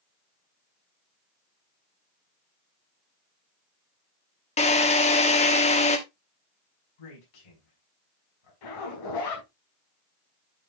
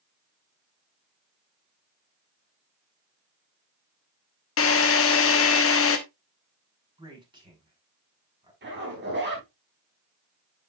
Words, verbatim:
Great king.